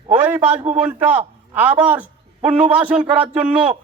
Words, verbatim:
ওই বাসভবনটা আবার পুনর্বাসন করার জন্য